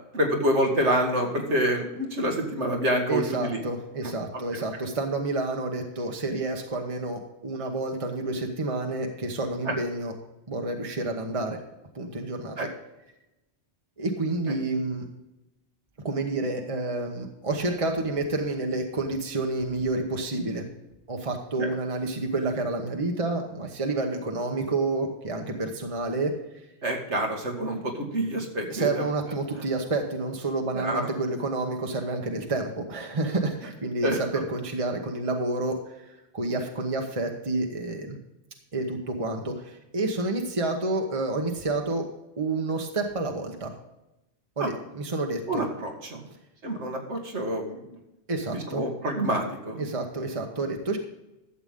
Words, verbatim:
Credo due volte l'anno perché c'è la settimana bianca o giù di lì. Esatto, esatto, Okay, esatto. okay. Stando a Milano ho detto: "Se riesco almeno una volta ogni due settimane, che so che è un Eh. impegno, vorrei riuscire ad andare appunto in giornata". Eh. E Eh. quindi, mhmm, come dire, ehm, ho cercato di mettermi nelle condizioni migliori possibile. Ho fatto Eh. un'analisi di quella che era la mia vita, ma sia a livello economico che anche personale. È chiaro, servono un po' tutti gli aspetti della Servono un vita. attimo tutti gli aspetti, non solo banalmente Chiaro. quello economico, serve anche del tempo. Quindi saper Certo. conciliare con il lavoro, con gli aff con gli affetti e e tutto quanto. E sono iniziato uhm, ho iniziato uno step alla volta. Ho de Ah, mi sono buon detto approccio. Sembra un approccio, Esatto, diciamo pragmatico. esatto, esatto. Ho detto: